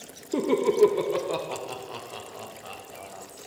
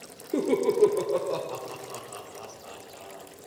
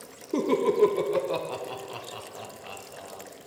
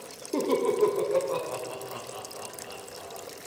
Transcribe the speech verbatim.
(no speech)